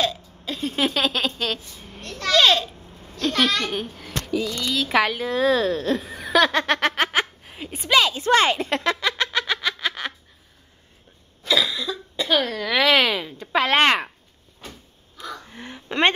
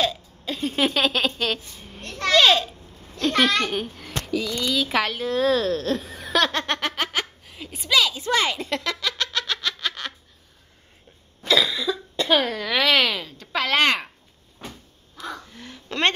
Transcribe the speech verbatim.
Yeah. Ih, colour. It's black, it's white. Cepatlah.